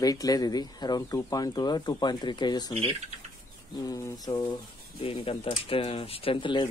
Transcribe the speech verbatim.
Wait లేదు, ఇది around two point two two point three kgs ఉంది. సో దీనికి అంత స్ట్రెంగ్త్ లేదు.